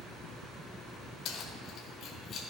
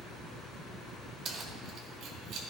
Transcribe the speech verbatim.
(no speech)